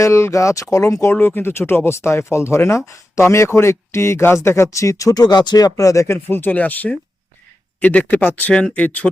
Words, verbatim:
গাছ কলম করলেও কিন্তু ছোট অবস্থায় ফল ধরে না। তো আমি এখন একটি গাছ দেখাচ্ছি, ছোট গাছে আপনারা দেখেন ফুল চলে আসছে। এই দেখতে পাচ্ছেন এই ছোট